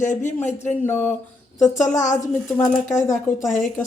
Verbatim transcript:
जय भीम मैत्रिणींनो. तर चला आज मी तुम्हाला काय दाखवत आहे का